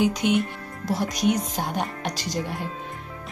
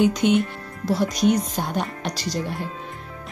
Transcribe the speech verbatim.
थी, बहुत ही ज़्यादा अच्छी जगह है।